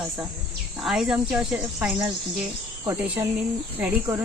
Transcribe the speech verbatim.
आसा आयज आमचे अशे फायनल म्हणजे कोटेशन बीन रेडी करून